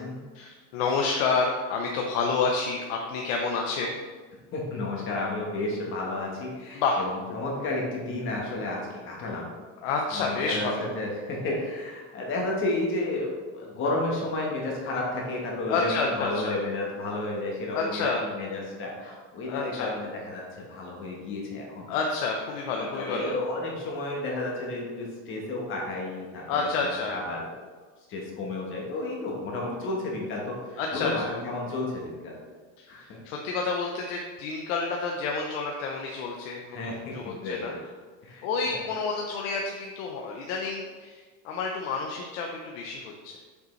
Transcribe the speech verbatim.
নমস্কার, আমি তো ভালো আছি। আপনি কেমন আছেন? নমস্কার, আমিও বেশ ভালো আছি বাহ! এবং চমৎকার একটি দিন আসলে আজকে কাটালাম। আ আচ্ছা, বেশ দেখা ভালো। যাচ্ছে যে দেখা যাচ্ছে এই যে গরমের সময় মেজাজ খারাপ থাকে, তারপর ওয়েদার আচ্ছা, একটু আচ্ছা, ভালো আচ্ছা। হলে মেজাজ ভালো হয়ে যায়। সেরকমই আচ্ছা, আরকি মেজাজটা ওয়েদারের আচ্ছা, কারণে দেখা যাচ্ছে ভালো হয়ে গিয়েছে এখন। আচ্ছা, খুবই আ ভালো, খুবই তবে ভালো। অনেক সময় দেখা যাচ্ছে যে একটু স্ট্রেসেও কাটাই। তারপর আচ্ছা, হচ্ছে আচ্ছা, আবার স্ট্রেস কমেও যায়। তো এই তো মোটামুটি চলছে দিনকাল। তো আচ্ছা, বলুন আচ্ছা। আপনার কেমন চলছে দিনকাল? সত্যি কথা বলতে যে দিনকালটা তো যেমন চলার তেমনই চলছে। নতুন হ্যাঁ, কিছু হচ্ছে না। এক্সাক্টলি। ওই হ্যাঁ। কোনমতে চলে যাচ্ছে কিন্তু হ ইদানিং আমার একটু মানসিক চাপ একটু বেশি হচ্ছে।